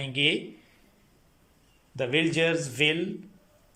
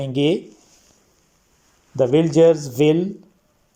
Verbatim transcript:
The villagers will